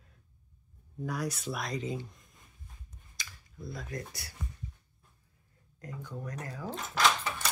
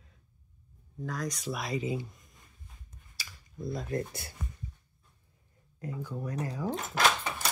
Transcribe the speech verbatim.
Nice lighting. Love it. And going out.